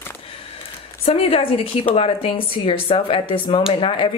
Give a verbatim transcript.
Some of you guys need to keep a lot of things to yourself at this moment. Not every